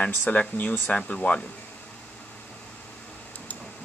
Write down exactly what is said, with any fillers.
and select new sample volume.